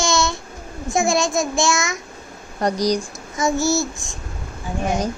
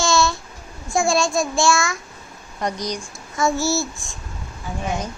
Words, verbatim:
सगळ्यात सध्या Huggies Huggies आणि